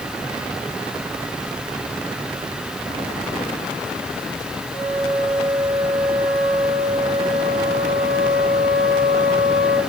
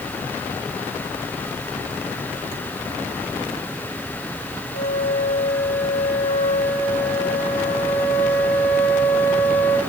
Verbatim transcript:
(no speech)